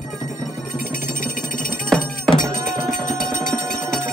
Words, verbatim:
(no speech)